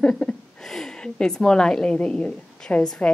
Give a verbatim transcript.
It's more likely that you chose failure.